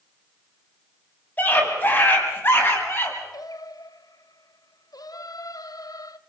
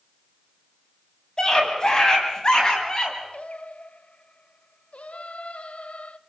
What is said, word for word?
(no speech)